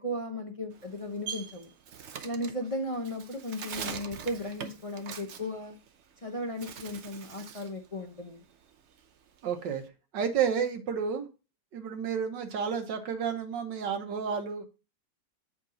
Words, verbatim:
ఎక్కువ మనకి పెద్దగా వినిపించవు. ఇలా నిశ్శబ్దంగా ఉన్నప్పుడు కొంచెం మనం ఎక్కువ గ్రహించుకోవడానికి, ఎక్కువ చదవడానికి కొంచెం ఆస్కారం ఎక్కువ ఉంటుంది. ఓకే. అయితే ఇప్పుడు, ఇప్పుడు మీరేమో చాలా చక్కగానేమో మీ అనుభవాలు